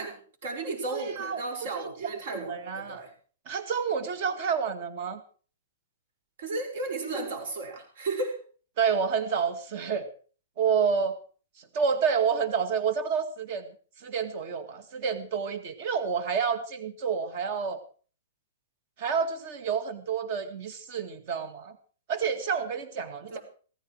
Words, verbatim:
感觉你中午可能到下午有点太晚了，对。他中午就叫太晚了吗？可是因为你是不是很早睡啊？对，我很早睡，我我对我很早睡，我差不多十点十点左右吧，十点多一点，因为我还要静坐，还要还要就是有很多的仪式，你知道吗？而且像我跟你讲哦，你讲